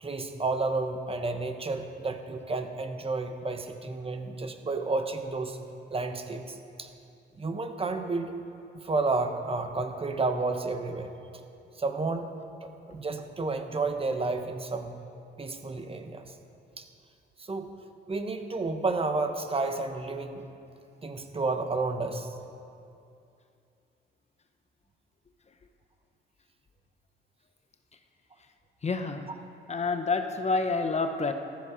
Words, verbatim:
trees all around and a nature that you can enjoy by sitting and just by watching those landscapes. Human can't build for uh, uh, concrete or walls everywhere. Someone just to enjoy their life in some peaceful areas. So we need to open our skies and living things to our, around us. Yeah, and that's why I love